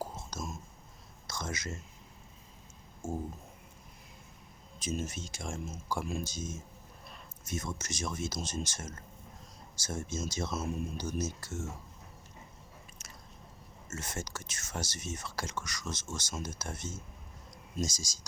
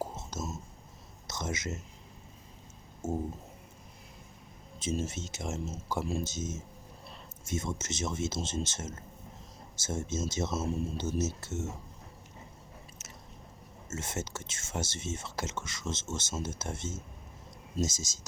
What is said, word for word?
cours d'un trajet ou d'une vie carrément, comme on dit, vivre plusieurs vies dans une seule. Ça veut bien dire à un moment donné que le fait que tu fasses vivre quelque chose au sein de ta vie nécessite